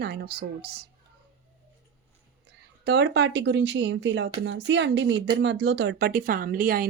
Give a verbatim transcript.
Nine of swords. Third party గురించి ఏం feel అవుతున్నారు? సి అండి, మీ ఇద్దరి మధ్యలో థర్డ్ పార్టీ ఫ్యామిలీ అయినా